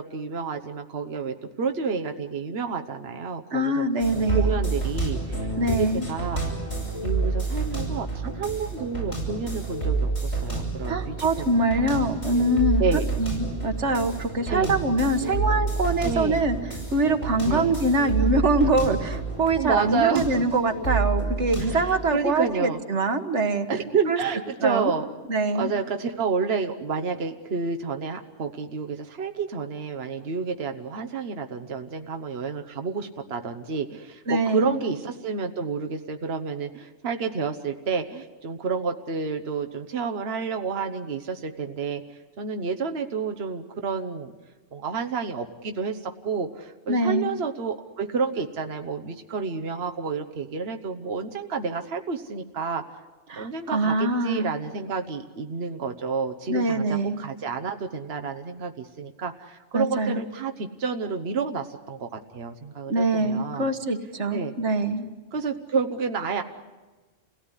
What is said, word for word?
것도 유명하지만 거기가 왜 또 브로드웨이가 되게 유명하잖아요, 거기서 아 네네. 공연들이. 근데 네. 제가 미국에서 살면서 단 한 번도 공연을 본 적이 없었어요, 그런 아 뮤지컬 정말요? 음 네. 하긴 맞아요. 그렇게 살다 네. 보면 네. 생활권에서는 의외로 네. 관광지나 유명한 걸 거의 어 잘 안 맞아요. 가게 되는 것 같아요. 그게 이상하다고 그러니깐요. 하시겠지만 네 그럴 수 있어요. 그쵸. 맞아요. 네. 그러니까 제가 원래 이거 만약에 그전에 하 거기 뉴욕에서 살기 전에 만약에 뉴욕에 대한 뭐 환상이라든지 언젠가 한번 여행을 가 보고 싶었다든지 뭐 네. 그런 게 있었으면 또 모르겠어요. 그러면은 살게 되었을 때 좀 그런 것들도 좀 체험을 하려고 하는 게 있었을 텐데 저는 예전에도 좀 그런 뭔가 환상이 없기도 했었고 그래서 네. 살면서도 왜 그런 게 있잖아요. 뭐 뮤지컬이 유명하고 뭐 이렇게 얘기를 해도 뭐 '언젠가 내가 살고 있으니까 언젠가 아. 가겠지.'라는 생각이 있는 거죠. '지금 당장 꼭 네네. 가지 않아도 된다.'라는 생각이 있으니까 그런 것들을 맞아요. 다 뒷전으로 미뤄 놨었던 것 같아요, 생각을 해 네. 보면. 그럴 수 있죠. 네. 네. 그래서 결국에는 아예